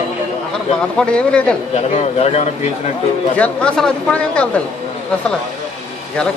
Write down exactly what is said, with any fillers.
అసలు బాధపడి ఏమీ లేదండి. అసలు అది కూడా నేను తెలుదండి. అసలు జల